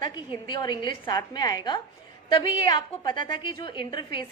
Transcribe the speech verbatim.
था कि हिंदी और इंग्लिश साथ में आएगा, तभी ये आपको पता था कि जो इंटरफेस